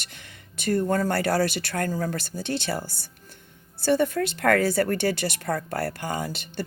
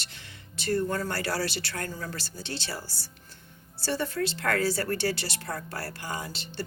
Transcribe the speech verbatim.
to one of my daughters to try and remember some of the details. So the first part is that we did just park by a pond. The